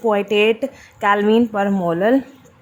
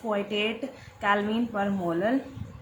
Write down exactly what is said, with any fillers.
Point eight kelvin पर मोल।